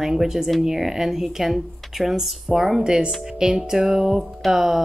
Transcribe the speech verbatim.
languages in here, and he can transform this into uh,